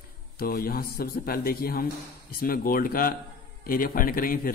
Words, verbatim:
तो यहाँ सबसे पहले देखिए हम इसमें गोल्ड का एरिया फाइंड करेंगे, फिर